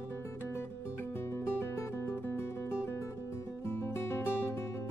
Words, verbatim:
(no speech)